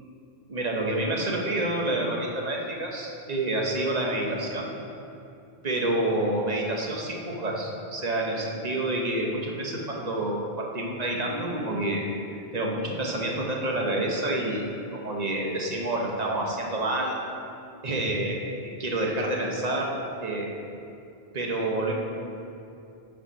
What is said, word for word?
Mira, lo que a mí me ha servido, las herramientas médicas, eh, ha sido la meditación, pero meditación sin juzgarse. O sea, en el sentido de que muchas veces cuando partimos meditando, como que tenemos muchos pensamientos dentro de la cabeza y como que decimos, lo estamos haciendo mal, eh, quiero dejar de pensar, eh, pero lo